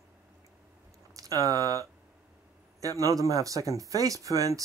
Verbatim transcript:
Uh, yeah, none of them have second face print.